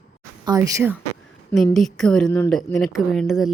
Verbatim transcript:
ആയിഷ, നിൻ്റെ ഇക്ക വരുന്നുണ്ട്, നിനക്ക് വേണ്ടതല്ല